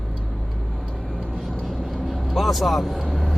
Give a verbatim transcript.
Bas abi.